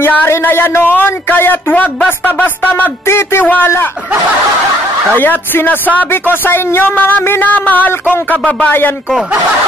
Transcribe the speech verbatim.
Nangyari na yan noon, kaya't huwag basta-basta magtitiwala. Kaya't sinasabi ko sa inyo mga minamahal kong kababayan ko.